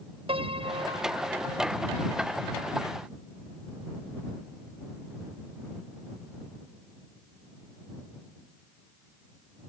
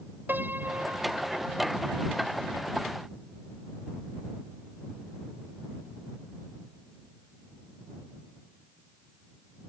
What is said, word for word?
(no speech)